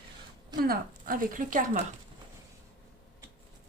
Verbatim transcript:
Voilà, avec le karma.